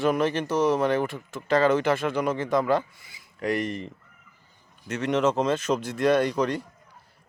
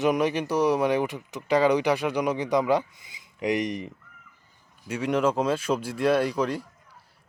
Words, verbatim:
জন্যই কিন্তু মানে টাকাটা উঠে আসার জন্য কিন্তু আমরা এই বিভিন্ন রকমের সবজি দিয়ে এই করি।